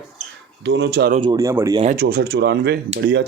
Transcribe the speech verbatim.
दोनों चारों जोड़ियाँ बढ़िया हैं। चौंसठ चौरानवे बढ़िया